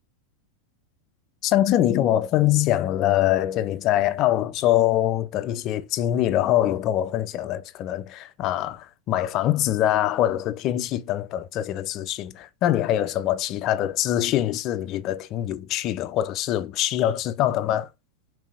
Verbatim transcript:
上次你跟我分享了就你在澳洲的一些经历，然后有跟我分享了可能啊、买房子啊，或者是天气等等这些的资讯。那你还有什么其他的资讯是你觉得挺有趣的，或者是我需要知道的吗？